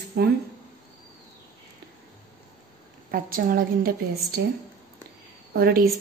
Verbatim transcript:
spoon പച്ചമുളകിൻ്റെ paste, ഒരു teaspoon